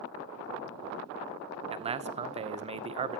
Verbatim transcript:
At last Pompey is made the arbiter